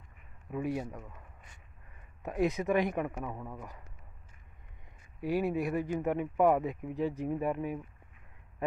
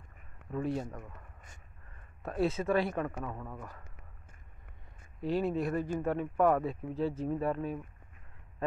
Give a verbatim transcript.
ਰੁਲੀ ਜਾਂਦਾ ਗਾ। ਤਾਂ ਇਸੇ ਤਰ੍ਹਾਂ ਹੀ ਕਣਕ ਨਾਲ ਹੋਣਾ ਗਾ। ਇਹ ਨਹੀਂ ਦੇਖਦੇ ਜ਼ਿਮੀਂਦਾਰ ਨੇ ਭਾਅ ਦੇਖ ਕੇ ਵੀ, ਜੇ ਜ਼ਿਮੀਂਦਾਰ ਨੇ